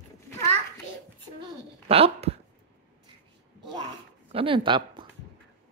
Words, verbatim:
Pop eats me. Top? Yeah. Ano yung top?